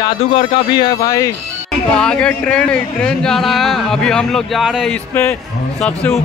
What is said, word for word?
जादूगर का भी है भाई। तो आगे ट्रेन ट्रेन जा रहा है, अभी हम लोग जा रहे हैं इस पे सबसे